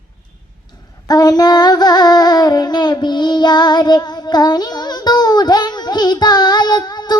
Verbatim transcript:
അനവർ നബിയാരെ കനിന്തുടൻ Hidayathu